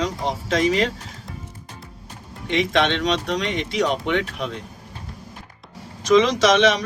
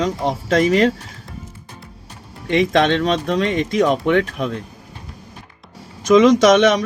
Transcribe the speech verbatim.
এবং অফ টাইমের এই তারের মাধ্যমে এটি অপারেট হবে। চলুন তাহলে আমরা